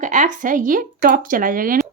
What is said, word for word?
x है ये top चला जाएगा,